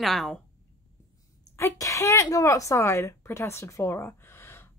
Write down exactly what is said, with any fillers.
now. I can't go outside, protested Flora.